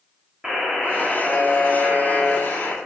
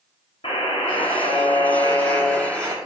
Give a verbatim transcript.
(no speech)